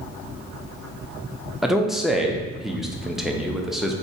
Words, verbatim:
I don't say, he used to continue with a